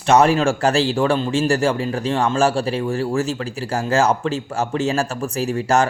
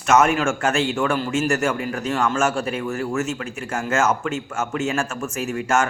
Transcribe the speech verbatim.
ஸ்டாலினோட கதை இதோட முடிந்தது அப்படின்றதையும் அமலாக்கத்துறை உறுதிப்படுத்தியிருக்காங்க. அப்படி அப்படி என்ன தப்பு செய்து விட்டார்,